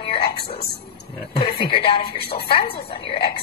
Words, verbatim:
your exes. Yeah. Put a finger down if you're still friends with any of your exes.